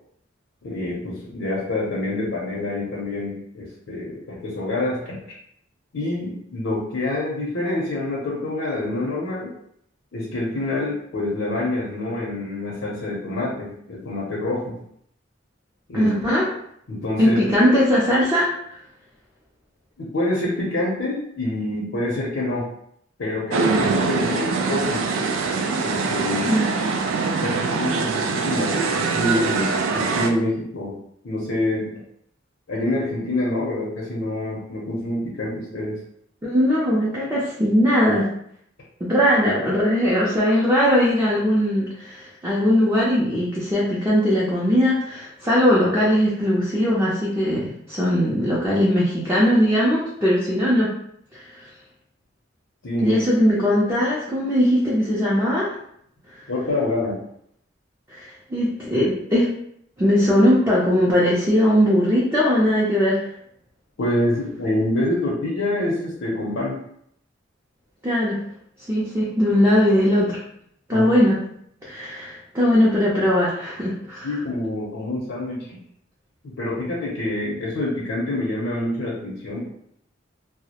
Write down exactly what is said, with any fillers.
y pues ya está también de panela ahí también, este, con queso hogadas. Y lo que diferencia una torta ahogada de una normal es que al final pues la bañas, ¿no?, en una salsa de tomate, el tomate rojo. Ajá. Entonces, ¿es picante esa salsa? Puede ser picante y puede ser que no, pero que en México, no sé, allá en Argentina no, ¿verdad? Casi no, no consumen picante ustedes. No, acá casi nada. Rara, re- o sea, es raro ir a algún, a algún lugar y, y que sea picante la comida, salvo locales exclusivos, así que son locales mexicanos, digamos, pero si no, no. ¿Y eso Sí, que me contás, cómo me dijiste que se llamaba? torta ahogada. Este, es- me sonó pa- como parecido a un burrito o nada que ver. Pues en vez de tortilla es este con pan. Claro, sí, sí, de un lado y del otro. Está Ajá. bueno, está bueno para probar. Sí, como, como un sándwich. Pero fíjate que eso del picante me llama mucho la atención